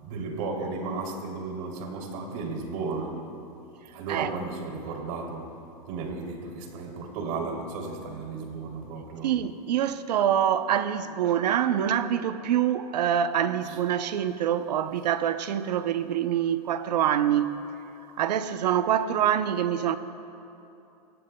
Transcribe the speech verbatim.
delle poche rimaste dove non siamo stati è Lisbona. Allora eh. poi mi sono ricordato, tu mi avevi detto che stai in Portogallo, non so se stai a Lisbona proprio. Sì, io sto a Lisbona, non abito più eh, a Lisbona centro, ho abitato al centro per i primi quattro anni. Adesso sono quattro anni che mi sono